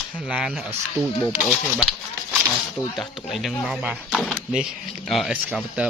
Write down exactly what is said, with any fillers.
lan ở stui bột ô thế bà stui đặt tục lại nâng mau bà đi excavator